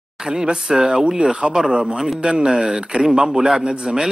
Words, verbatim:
خليني بس اقول خبر مهم جدا. كريم بامبو لاعب نادي الزمالك